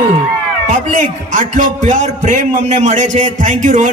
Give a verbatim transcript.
Public આટલો pure પ્રેમ અમને મળે છે. Thank you Rohan.